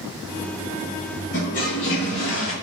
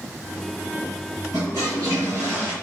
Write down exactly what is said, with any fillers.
(no speech)